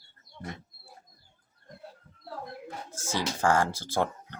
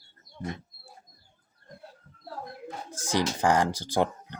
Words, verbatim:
นี่สิ้นฝาอันสดๆ